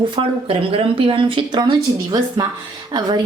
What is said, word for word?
હુંફાળું ગરમ ગરમ પીવાનું છે. ત્રણ જ દિવસમાં આ